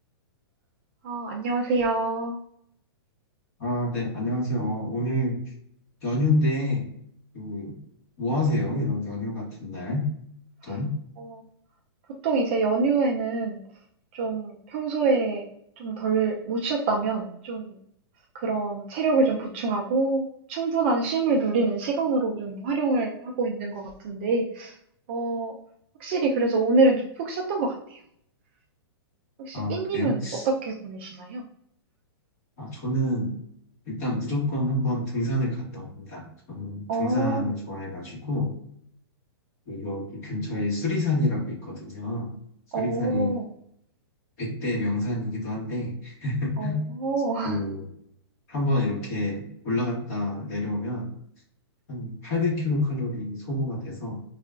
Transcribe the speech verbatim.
어, 안녕하세요. 아, 네, 안녕하세요. 오늘 연휴인데, 그, 뭐 하세요? 이런 연휴 같은 날, 좀? 어, 보통 이제 연휴에는 좀 평소에 좀 덜 못 쉬었다면 좀 그런 체력을 좀 보충하고 충분한 쉼을 누리는 시간으로 좀 활용을 하고 있는 것 같은데, 어, 확실히 그래서 오늘은 좀 푹 쉬었던 것 같아요. 혹시 아, 그래요? 삐님은 어떻게 보내시나요? 아, 저는 일단 무조건 한번 등산을 갔다 옵니다. 저는 등산을 어, 좋아해가지고, 그 여기 근처에 수리산이라고 있거든요. 수리산이 어, 백대 명산이기도 한데, 어, 그, 한번 이렇게 올라갔다 내려오면 한 팔백 킬로칼로리 소모가 돼서,